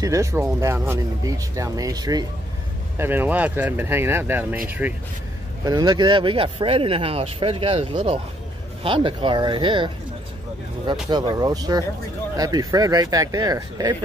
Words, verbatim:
See this rolling down Huntington Beach down Main Street. Haven't been a while because I haven't been hanging out down Main Street. But then look at that, we got Fred in the house. Fred's got his little Honda car right here. Replica of a Roadster. That'd be Fred right back there. Hey, Fred.